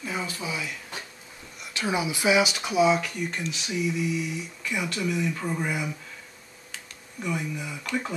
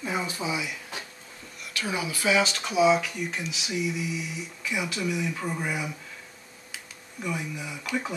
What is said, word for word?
Now if I turn on the fast clock, you can see the Count to a Million program going uh, quickly.